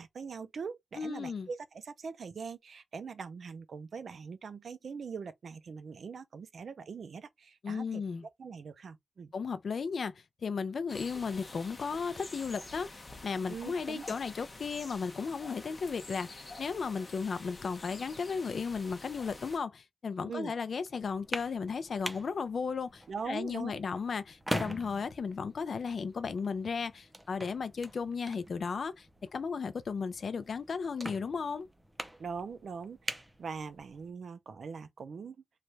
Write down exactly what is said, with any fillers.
với nhau trước để mà bạn Ừm. kia có thể sắp xếp thời gian để mà đồng hành cùng với bạn trong cái chuyến đi du lịch này thì mình nghĩ nó cũng sẽ rất là ý nghĩa đó. Đó, thì bạn Ừm. thấy cái này được hông? Ừm. Cũng hợp lý nha. Thì mình với người yêu mình thì cũng có thích đi du lịch đó, mà mình Ừm, cũng hay vậy đi hả? chỗ này chỗ kia mà mình cũng hông nghĩ tới cái việc là nếu mà mình trường hợp mình còn phải gắn kết với người yêu mình bằng cách du lịch, đúng hông? Thì mình vẫn có Ừm. thể là ghé Sài Gòn chơi thì mình thấy Sài Gòn cũng rất là vui luôn, với lại Đúng, nhiều đúng. hoạt động mà. Và đồng thời á thì mình vẫn có thể là hẹn của bạn mình ra, ờ, để mà chơi chung nha, thì từ đó thì cái mối quan hệ của tụi mình sẽ được gắn kết hơn nhiều, đúng hông? Đúng, đúng. Và bạn, ờ, gọi là, cũng